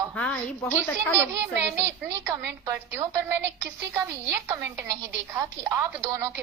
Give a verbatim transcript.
हाँ, ये बहुत किसी अच्छा ने भी, मैंने इतनी कमेंट पढ़ती हूँ पर मैंने किसी का भी ये कमेंट नहीं देखा कि आप दोनों के